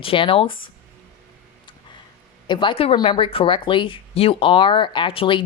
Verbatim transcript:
channels. If I could remember correctly, you are actually